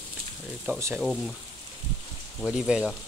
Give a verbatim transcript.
Cậu sẽ ôm vừa đi về rồi.